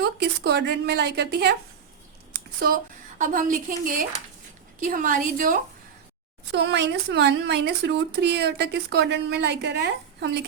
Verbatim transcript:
तो किस क्वाड्रेंट में लाई करती है। सो so, अब हम लिखेंगे कि हमारी जो so minus one minus root three किस क्वाड्रेंट में लाई कर रहा है, हम लिखें